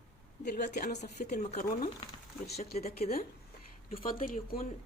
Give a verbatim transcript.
دلوقتي انا صفيت المكرونه بالشكل ده كده. يفضل يكون